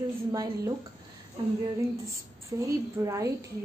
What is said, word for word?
This is my look. I'm wearing this very bright